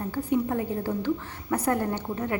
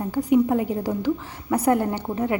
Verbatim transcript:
ತನಕ ಸಿಂಪಲ್ ಆಗಿರೋದೊಂದು ಮಸಾಲೆನ ಕೂಡ ರೆಡಿ